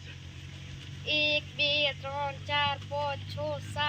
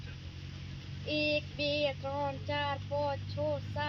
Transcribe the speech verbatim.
એક બે ત્રણ ચાર પાંચ છ સાત